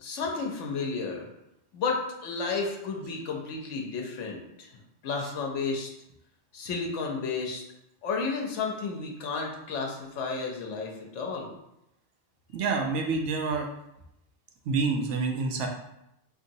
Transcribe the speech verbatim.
Something familiar, but life could be completely different. Plasma based, silicon based, or even something we can't classify as a life at all. Yeah, maybe there are beings, I mean, inside.